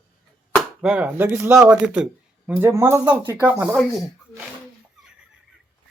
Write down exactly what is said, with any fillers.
बघा लगेच लावा तिथं, म्हणजे मलाच लावते का मला.